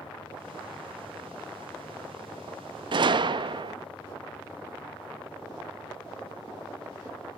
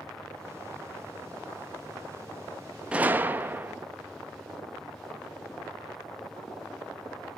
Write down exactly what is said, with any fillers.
(no speech)